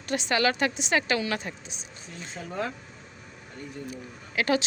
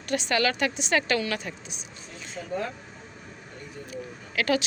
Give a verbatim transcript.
একটা সালোয়ার থাকতেছে, একটা ওড়না থাকতেছে। এটা হচ্ছে